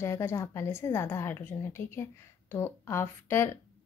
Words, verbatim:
जाएगा जहाँ पहले से ज़्यादा हाइड्रोजन है, ठीक है। तो आफ्टर